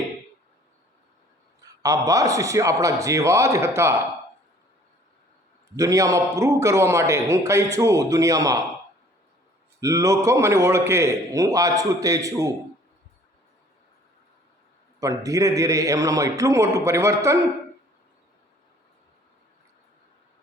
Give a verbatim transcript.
આ બાર શિષ્ય આપણા જેવા જ હતા. દુનિયામાં પ્રૂવ કરવા માટે હું કઈ છું, દુનિયામાં લોકો મને ઓળખે, હું આ છું તે છું. પણ ધીરે ધીરે એમનામાં એટલું મોટું પરિવર્તન,